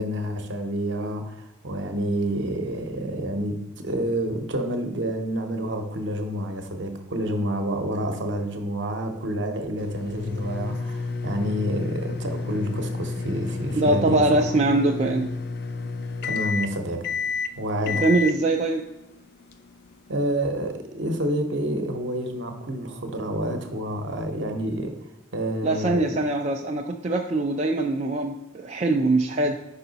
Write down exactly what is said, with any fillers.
انها شعبيه، ويعني يعني تعمل يعني نعملها كل جمعه يا صديقي، كل جمعه وراء صلاه الجمعه كل العائلات يعني تجدها يعني تاكل الكسكس في في في ده طبق البيت. رسمي عندكم يعني؟ تمام يا صديقي. وعاد بتعمل ازاي طيب؟ آه، يا صديقي هو يجمع كل الخضروات ويعني لا، ثانية ثانية واحدة بس، أنا كنت باكله دايما إن هو حلو مش حادق.